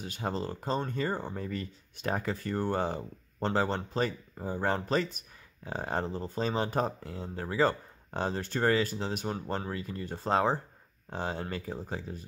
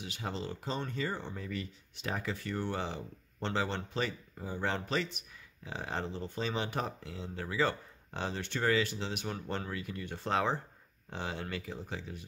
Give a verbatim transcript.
just have a little cone here, or maybe stack a few uh, one by one plate uh, round plates, uh, add a little flame on top, and there we go. Uh, there's two variations on this one, one where you can use a flower uh, and make it look like there's